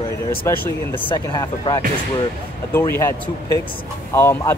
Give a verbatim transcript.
right there, especially in the second half of practice where Adoree' had two picks. Um, I